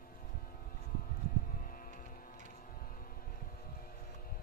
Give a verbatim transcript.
(no speech)